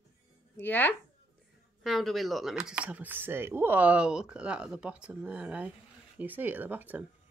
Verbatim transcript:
Yeah? How do we look? Let me just have a see. Whoa, look at that at the bottom there, eh? You see it at the bottom?